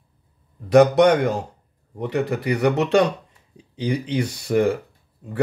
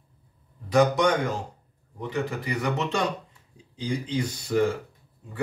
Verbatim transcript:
добавил вот этот изобутан из